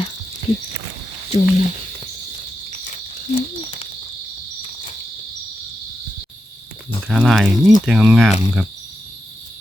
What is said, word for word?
พี่จุ่มขาลายนี่แต่งามๆครับ